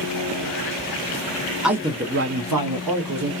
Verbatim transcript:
I think that writing violent articles